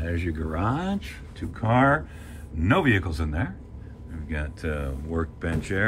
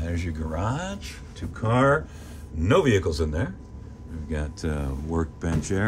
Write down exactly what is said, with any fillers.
There's your garage, two car, no vehicles in there. We've got uh, workbench area.